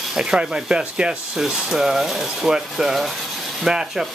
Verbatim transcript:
I tried my best guess as, uh, as to what uh, matchup